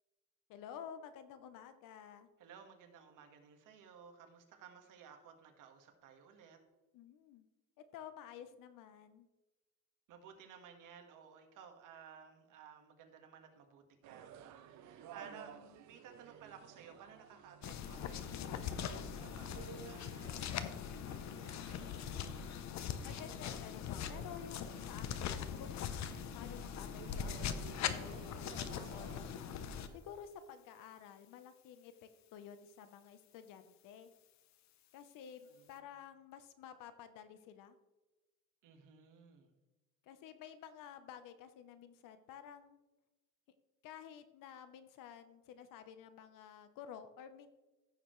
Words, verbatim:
Hello, magandang umaga. Hello, magandang umaga din sa'yo. Kamusta ka? Masaya ako at nagkausap tayo ulit. Hmm, ito maayos naman. Mabuti naman 'yan, oo. Ikaw, um, ah, maganda naman at mabuti ka. Ah, na may itatanong pala ako sa'yo, paano nakakaapekto ang pag-iimbak sa pagtatrabaho sa bahay? Magandang tanong 'to, pero yung sa akin kung paano nakaapekto ang pag-iimbak sa pagtatrabaho 'no. Siguro sa pag-aaral malaking epekto yon sa mga estudyante. Kasi parang mas mapapadali sila. Mhm. Kasi may mga bagay kasi na minsan parang hi kahit na minsan sinasabi ng mga guro or min